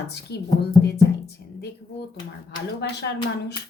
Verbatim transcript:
আজ কি বলতে চাইছেন দেখবো। তোমার ভালোবাসার মানুষ